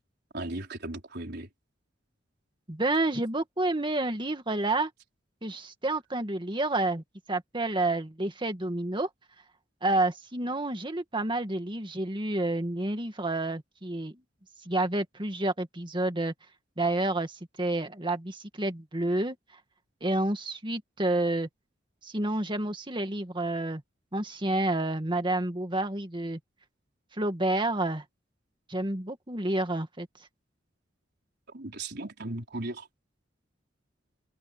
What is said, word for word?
Un livre que tu as beaucoup aimé. Ben, j'ai beaucoup aimé un livre là que j'étais en train de lire euh, qui s'appelle euh, L'effet domino. Euh, sinon, j'ai lu pas mal de livres. J'ai lu euh, un livre euh, qui il y avait plusieurs épisodes. euh, D'ailleurs, euh, c'était La bicyclette bleue. Et ensuite, euh, sinon, j'aime aussi les livres euh, anciens, euh, Madame Bovary de Flaubert. euh, J'aime beaucoup lire en fait. Bah, c'est bien que tu aimes beaucoup lire.